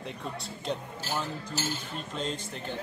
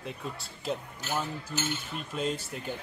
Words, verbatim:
They could get one, two, three plates. They get